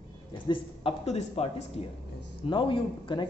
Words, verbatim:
Yes, this up to this part is clear. Yes. Now you connect